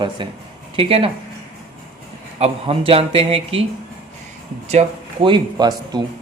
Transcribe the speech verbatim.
है, ठीक है ना। अब हम जानते हैं कि जब कोई वस्तु